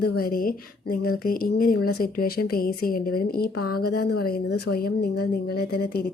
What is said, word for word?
അതുവരെ നിങ്ങൾക്ക് ഇങ്ങനെയുള്ള സിറ്റുവേഷൻ ഫേസ് ചെയ്യേണ്ടി വരും. ഈ പാകത എന്ന് പറയുന്നത് സ്വയം നിങ്ങൾ നിങ്ങളെ തന്നെ തിരി